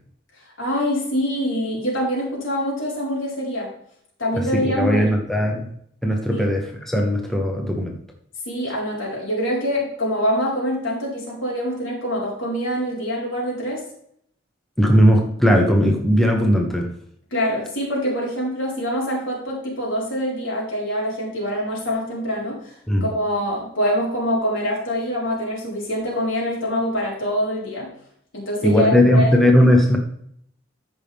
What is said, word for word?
Ay, sí, yo también he escuchado mucho de esa hamburguesería. También Así que la voy a deberíamos ir. anotar en nuestro Sí. P D F, o sea, en nuestro documento. Sí, anótalo. Yo creo que como vamos a comer tanto, quizás podríamos tener como dos comidas en el día en lugar de tres. Y comemos, claro, comi- bien abundante. Claro, sí, porque por ejemplo, si vamos al hot pot tipo doce del día, que allá la gente igual almuerza más temprano, Mm. como podemos como comer harto ahí, vamos a tener suficiente comida en el estómago para todo el día. Entonces ya Igual deberíamos después, tener un snack,